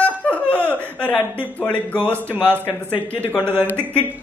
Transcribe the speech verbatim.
ഒരു അടിപൊളി ghost mask security കൊണ്ടുവന്നത് കിട്ടി.